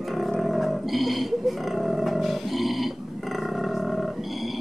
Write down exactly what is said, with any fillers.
(no speech)